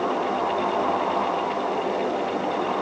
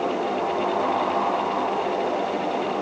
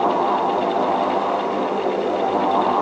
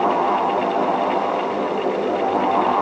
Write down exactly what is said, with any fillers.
(no speech)